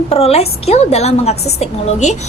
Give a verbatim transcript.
peroleh skill dalam mengakses teknologi